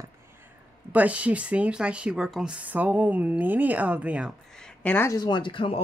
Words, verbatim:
But she seems like she worked on so many of them. And I just wanted to come over